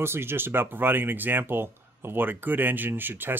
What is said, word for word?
Mostly just about providing an example of what a good engine should test